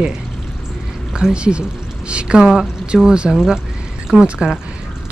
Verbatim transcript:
監視人、鹿は定山が作物から